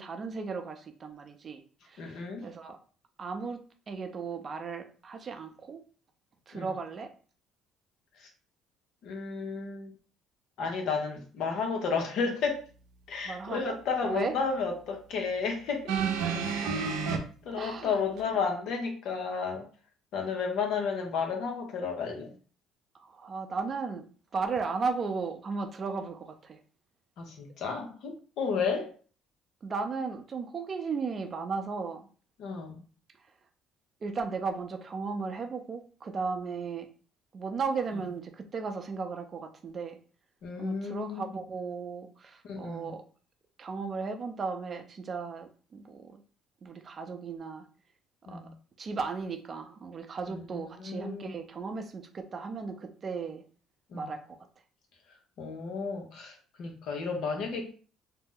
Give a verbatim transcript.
다른 세계로 갈 수 있단 말이지. 음. 그래서 아무에게도 말을 하지 않고 들어갈래? 음 아니 나는 말하고 들어갈래. 말하고 들어갔다가 못 왜? 나오면 어떡해. 들어갔다가 못 나오면 안 되니까 나는 웬만하면은 말은 하고 들어갈래. 아, 나는 말을 안 하고 한번 들어가 볼 것 같아. 아 진짜? 어 왜? 나는 좀 호기심이 많아서 어. 일단 내가 먼저 경험을 해보고 그 다음에 못 나오게 되면 이제 그때 가서 생각을 할 것 같은데 한번 들어가 음. 보고 음. 어, 경험을 해본 다음에 진짜 뭐 우리 가족이나 어, 음. 집 아니니까 우리 가족도 같이 음. 함께 경험했으면 좋겠다 하면은 그때 음. 말할 것 같아. 어, 그러니까 이런 만약에